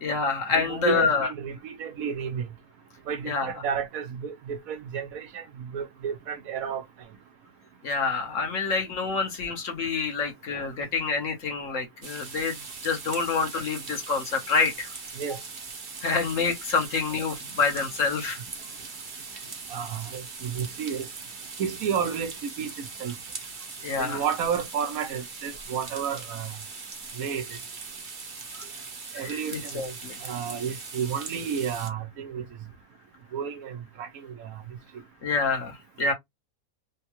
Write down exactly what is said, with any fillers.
Yeah, The and movie has uh, been repeatedly remade by different yeah, directors, with different generation, with different era of time. yeah. I mean, like no one seems to be like uh, getting anything. Like uh, they just don't want to leave this concept, right? Yes. And make something new by themselves. Uh, if you see it, history always repeats itself. In Yeah, whatever format it is, whatever uh, way it is, evolution exactly. uh, is the only uh, thing which is going and tracking uh, history. Yeah, yeah.